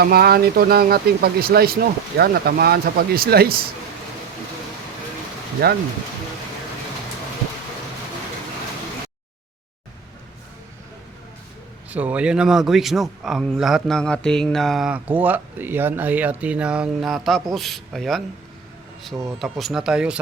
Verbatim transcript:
Tamaan ito ng ating pag-slice, no? Yan, natamaan sa pag-slice. Yan. So, ayun na mga gawiks, no? Ang lahat ng ating nakuha, yan ay ating nang natapos. Ayan. So, tapos na tayo sa